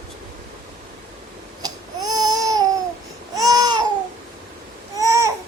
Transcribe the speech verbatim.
(no speech)